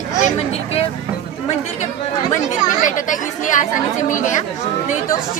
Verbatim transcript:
ये मंदिर के मंदिर के मंदिर में बैठा था, इसलिए आसानी से मिल गया, नहीं तो